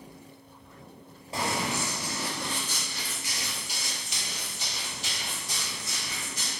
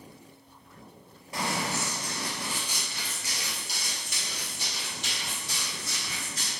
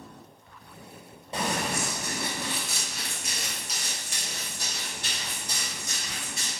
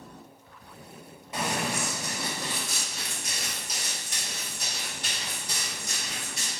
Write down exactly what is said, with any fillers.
(no speech)